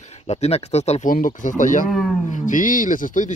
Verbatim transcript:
La tina que está hasta el fondo, que está hasta allá. Sí, les estoy diciendo.